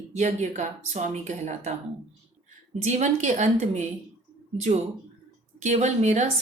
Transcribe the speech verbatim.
यज्ञ का स्वामी कहलाता हूँ। जीवन के अंत में जो केवल मेरा